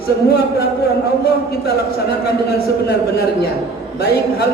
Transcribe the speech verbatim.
Semua peraturan Allah kita laksanakan dengan sebenar-benarnya, baik hal